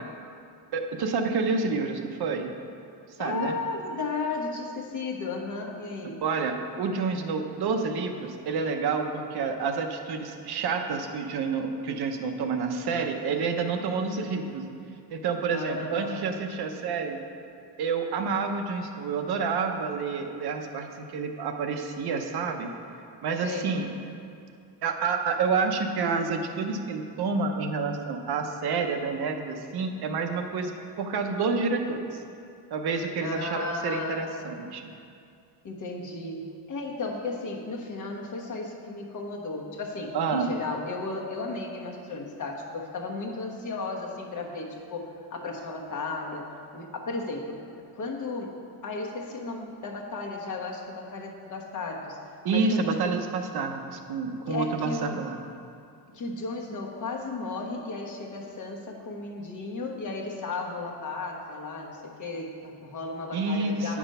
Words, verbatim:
Tu sabe que eu li os livros, não foi? Sabe, né? Ah, verdade, eu tinha esquecido. Aham, e aí? Olha, o Jon Snow nos livros, ele é legal porque a- as atitudes chatas que o Jon Snow, que o Jon Snow toma na série, ele ainda não tomou nos livros. Então, por exemplo, antes de assistir a série, eu amava o Jon Snow, eu adorava ler, ler as partes em que ele aparecia, sabe? Mas Sei. assim, a- a- a- eu acho que as atitudes que ele toma em relação à série, da Daenerys, assim, é mais uma coisa por causa dos diretores. Talvez o que eles acharam que seria Ah, interessante. entendi. É, então, porque assim, no final não foi só isso que me incomodou. Tipo assim, em Ah, geral, eu, eu amei Game of Thrones, tá? Tipo, eu ficava muito ansiosa, assim, pra ver, tipo, a próxima batalha. Ah, por exemplo, quando. Ah, eu esqueci o nome da batalha já, eu acho que é a Batalha dos Bastardos. Mas isso, a que, Batalha dos tipo, Bastardos, com, com é outro que bastardo lá. que o Jon Snow quase morre e aí chega a Sansa com o Mindinho e aí eles salvam a pátria lá, não sei o quê, rola uma batalha Isso. legal.